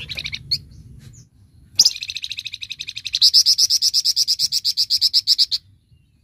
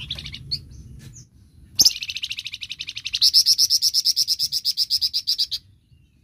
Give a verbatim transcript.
(no speech)